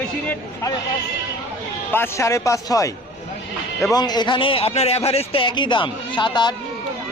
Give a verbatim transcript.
পাঁচ সাড়ে পাঁচ ছয় এবং এখানে আপনার অ্যাভারেজ তো একই দাম সাত আট